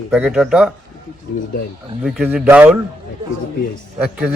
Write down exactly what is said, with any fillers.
packet আটা, দুই KG ডাউল, এক কেজি পেঁয়াজ, এক কেজি